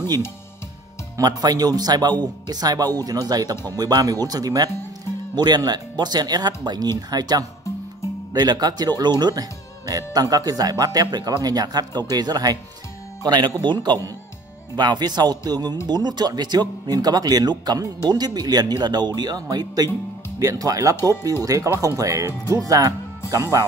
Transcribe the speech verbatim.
nhìn. Mặt phay nhôm size ba U, cái size ba U thì nó dày tầm khoảng mười ba mười bốn xăng ti mét. Model lại Bossen S H bảy nghìn hai trăm. Đây là các chế độ lâu nớt này để tăng các cái giải bass tép để các bác nghe nhạc hát karaoke rất là hay. Con này nó có bốn cổng vào phía sau tương ứng bốn nút chọn phía trước, nên các bác liền lúc cắm bốn thiết bị liền như là đầu đĩa, máy tính, điện thoại, laptop, ví dụ thế, các bác không phải rút ra cắm vào